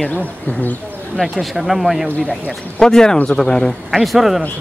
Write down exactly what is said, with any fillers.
Like test गर्न म यहाँ उभिराखेको छु। कतिजना हुनुहुन्छ तपाईँहरू? हामी सोह्र जना छौँ।